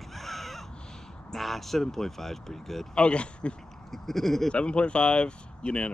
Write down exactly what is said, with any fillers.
Nah, seven point five is pretty good. Okay. seven point five, unanimous.